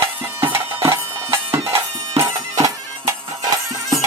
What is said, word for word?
(no speech)